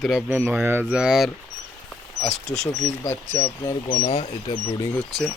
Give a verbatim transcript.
আপনার নয় হাজার আটশোশো পিস বাচ্চা আপনার গোনা এটা ব্রুডিং হচ্ছে।